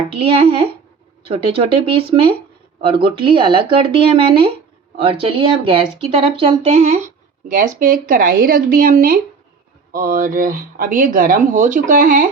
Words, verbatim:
काट लिया है छोटे छोटे पीस में और गुठली अलग कर दी है मैंने। और चलिए अब गैस की तरफ चलते हैं। गैस पे एक कढ़ाई रख दी हमने और अब ये गरम हो चुका है।